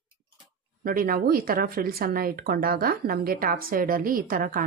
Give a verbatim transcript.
ನೋಡಿ ನಾವು ಈ ತರ ಫ್ರಿಲ್ಸ್ ಅನ್ನ ಇಟ್ಕೊಂಡಾಗ ನಮಗೆ ಟಾಪ್ ಸೈಡ್ ಅಲ್ಲಿ ಈ ತರ